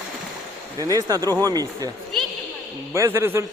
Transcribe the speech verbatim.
Денис на другому місці. Без результату.